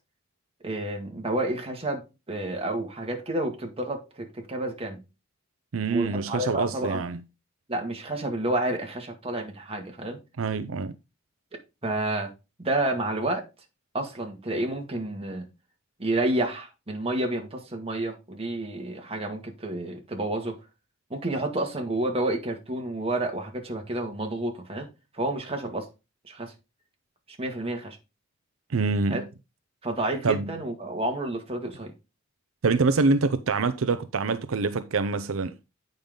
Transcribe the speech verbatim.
آآ بواقي خشب آآ أو حاجات كده وبتتضغط ت تتكبس جامد، إمم، ويحط مش عليها خشب بقى أصلي طبقة يعني. لأ مش خشب اللي هو عرق خشب طالع من حاجة فاهم؟ أيوه، أيوه. فده مع الوقت أصلًا تلاقيه ممكن يريّح من المَيّة بيمتص المَيّة، ودي حاجة ممكن ت تبوّظه، ممكن يحطوا أصلًا جواه بواقي كرتون وورق وحاجات شبه كده مضغوطة فاهم؟ فهو مش خشب أصلًا، مش خشب، مش مية في المية خشب. حلو؟ إمم. فضعيف طب جدًا و وعمره الافتراضي قصير. طب أنت مثلًا اللي أنت كنت عملته ده، كنت عملته كلّفك كام مثلًا؟